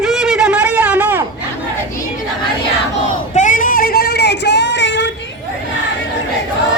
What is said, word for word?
ജീവിതം അറിയാമോ? തൊഴിലാളികളുടെ ചോരയിൽ